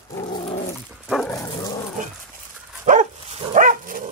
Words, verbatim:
(no speech)